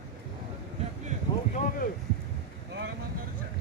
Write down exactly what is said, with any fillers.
Soğuk abi.